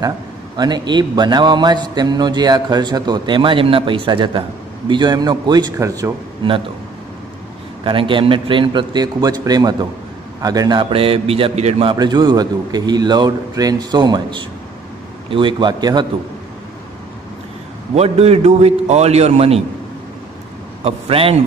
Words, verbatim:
અને એ બનાવવામાં જ તેમનો જે આ ખર્ચ હતો તેમાં જ એમના પૈસા જતા, બીજો એમનો કોઈ જ ખર્ચો નહોતો, કારણ કે એમને ટ્રેન પ્રત્યે ખૂબ જ પ્રેમ હતો. આગળના આપણે બીજા પીરિયડમાં આપણે જોયું હતું કે હી લવડ ટ્રેન સો મચ, એવું એક વાક્ય હતું. What do you do with all your money? A friend